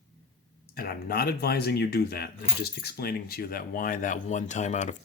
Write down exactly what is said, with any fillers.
And I'm not advising you do that. I'm just explaining to you that why that one time out of